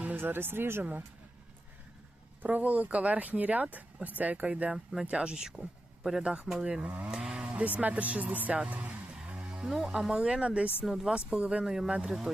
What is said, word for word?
Ми зараз ріжемо. Проволока верхній ряд, ось ця, яка йде на тяжечку по рядах малини, десь метр шістдесят. Ну, а малина десь ну, два з половиною метри точно.